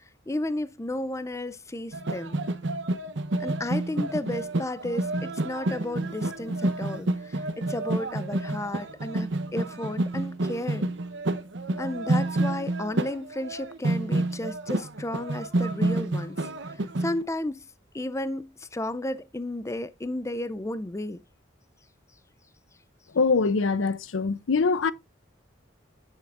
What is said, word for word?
even if no one else sees them. And I think the best part is it's not about distance at all. It's about our heart and our effort and care. And that's why online friendship can be just as strong as the real ones. Sometimes even stronger in their in their own way. Oh, yeah, that's true. You know, I